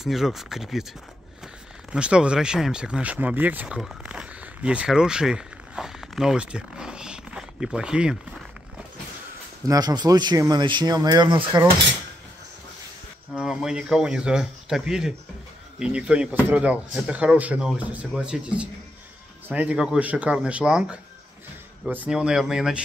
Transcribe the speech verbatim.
Снежок скрипит. Ну что, возвращаемся к нашему объектику. Есть хорошие новости и плохие. В нашем случае мы начнем, наверное, с хороших. Мы никого не затопили и никто не пострадал. Это хорошие новости, согласитесь. Смотрите, какой шикарный шланг. И вот с него, наверное, и начнем.